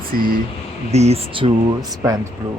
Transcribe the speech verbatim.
See these two spent blue.